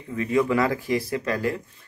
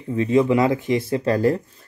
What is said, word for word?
video बना रखी है इससे पहले,